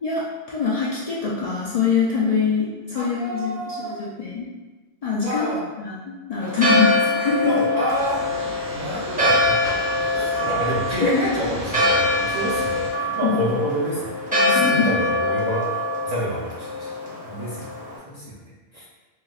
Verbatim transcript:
いや、多分吐き気とか、そういう類そういう感じの症状で、まあ、時間経っなるほど。たら治ると思います。ああ、なるほど。まあ、でも経験値は私も、そうですね。まあ、ほどほどですね。過ぎたらもう及ばざるを得ない年でした。ですよね。ですよね。